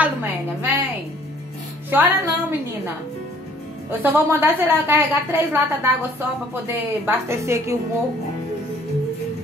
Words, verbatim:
Luménia, vem. Chora não, menina. Eu só vou mandar você lá carregar três latas d'água só pra poder abastecer aqui o morro.